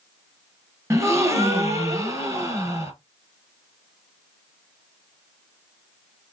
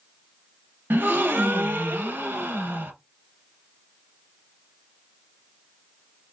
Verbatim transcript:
(no speech)